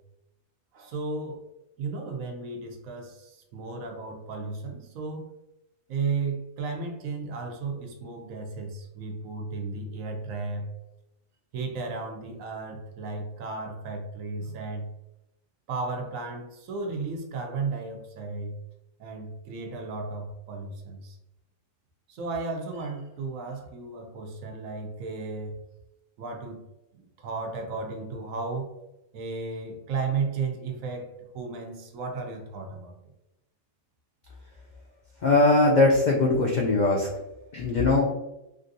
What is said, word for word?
So, you know, when we discuss more about pollution, so a climate change also smoke gases we put in the air trap, heat around the earth like car factories and power plants, so release carbon dioxide and create a lot of pollutions. So I also want to ask you a question like uh, what you thought according to how a climate change affect humans. What are your thought about it? Uh, that's a good question you ask. You know,